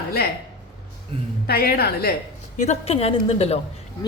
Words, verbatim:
അല്ലേ ടയേർഡാണ് അല്ലേ ഇതൊക്കെ ഞാൻ ഇന്നുണ്ടല്ലോ